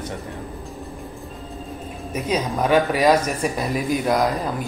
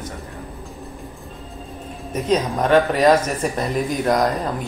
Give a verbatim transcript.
देखिए, हमारा प्रयास जैसे पहले भी रहा है, हम